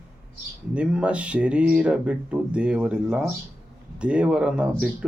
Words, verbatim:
ನಿಮ್ಮ ಶರೀರ ಬಿಟ್ಟು ದೇವರಿಲ್ಲ, ದೇವರನ್ನು ಬಿಟ್ಟು